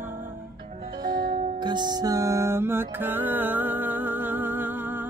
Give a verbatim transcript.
kasama ka.